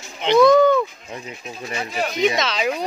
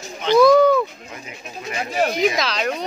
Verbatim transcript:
কি দারুণ।